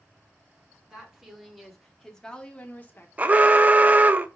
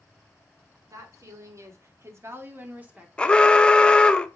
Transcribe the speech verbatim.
That feeling is his value and respect.